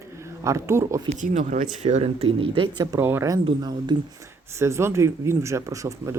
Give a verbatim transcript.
Артур офіційно гравець Фіорентини. Йдеться про оренду на один сезон. Він вже пройшов